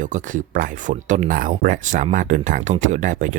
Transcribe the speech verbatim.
ก็คือปลายฝนต้นหนาวและสามารถเดินทางท่องเที่ยวได้ไปจน